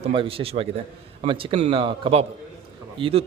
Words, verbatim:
ತುಂಬ ವಿಶೇಷವಾಗಿದೆ. ಆಮೇಲೆ ಚಿಕನ್ ಕಬಾಬ್ ಇದು